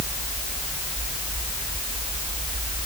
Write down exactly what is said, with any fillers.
(no speech)